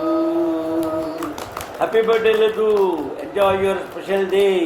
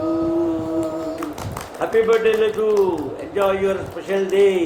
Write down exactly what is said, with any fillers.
Happy birthday, Laddu. Enjoy your special day.